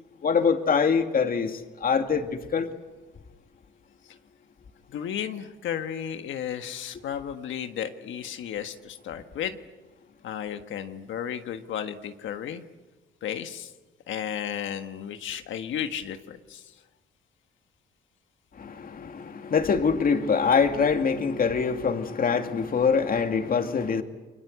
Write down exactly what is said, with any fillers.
What about Thai curries? Are they difficult? Green curry is probably the easiest to start with. Uh, you can very good quality curry paste, and which a huge difference. That's a good trip. I tried making curry from scratch before and it was a disaster.